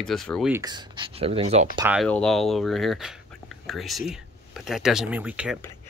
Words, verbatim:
this for weeks. Everything's all piled all over here. But Gracie, but that doesn't mean we can't play.